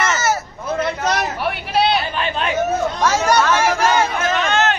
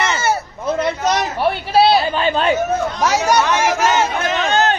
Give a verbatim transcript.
भाऊ इकडे भाई भाई भाई